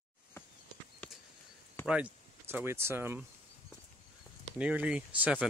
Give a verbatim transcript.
Right, so it's um, nearly seven.